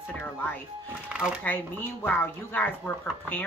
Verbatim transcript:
to their life. Okay, meanwhile, you guys were preparing